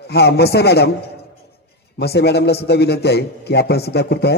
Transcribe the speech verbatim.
हा मसे मॅडम मसे मॅडमला सुद्धा विनंती आहे की आपण सुद्धा कृपया